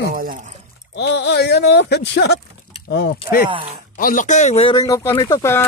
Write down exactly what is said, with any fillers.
Wala. Oh, ay ano, headshot. Oh, hey. Ah. Ang laki, wearing off pa nito pa.